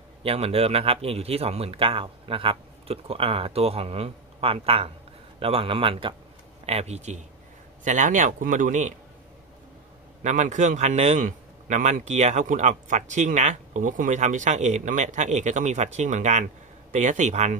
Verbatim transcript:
ยังเหมือนเดิมนะครับยังอยู่ที่ สองหมื่นเก้าพัน นะครับจุดอ่าตัวของความต่างระหว่างน้ำมันกับ แอล พี จี เสร็จแล้วเนี่ยคุณมาดูนี่น้ำมันเครื่องพันหนึ่งน้ำมันเกียร์ครับคุณเอาฝัดชิ่งนะผมว่าคุณไปทำที่ช่างเอกน้ำแม่ช่างเอกก็มีฝัดชิ่งเหมือนกันแต่แค่สี่พัน